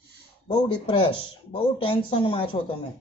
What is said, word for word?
બહુ ડિપ્રેસ, બહુ ટેન્શનમાં છો તમે.